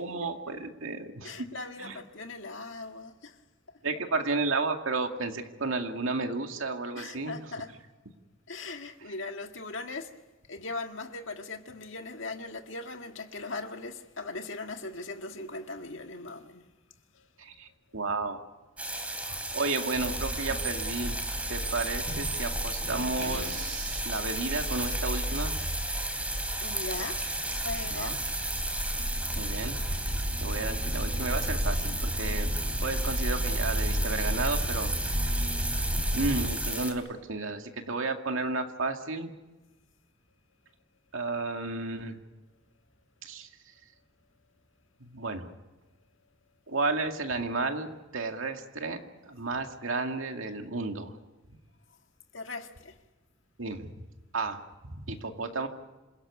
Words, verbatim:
¿Cómo puede ser? La vida partió en el agua. Sé que partió en el agua, pero pensé que con alguna medusa o algo así. Mira, los tiburones llevan más de cuatrocientos millones de años en la Tierra, mientras que los árboles aparecieron hace trescientos cincuenta millones más o menos. Wow. Oye, bueno, creo que ya perdí. ¿Te parece si apostamos la bebida con esta última? Ya, venga. Muy bien. Te voy a dar la última. Me va a ser fácil porque pues considero que ya debiste haber ganado, pero mmm, estoy dando la oportunidad. Así que te voy a poner una fácil. Um, bueno, ¿cuál es el animal terrestre más grande del mundo? Terrestre. Sí. A. Hipopótamo.